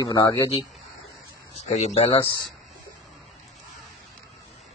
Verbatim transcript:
बना दिया जी। इसका ये बैलेंस